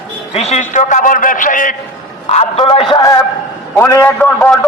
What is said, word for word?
বিশিষ্ট কাপড় ব্যবসায়ী আব্দুল্লাহ সাহেব, উনি একজন বড়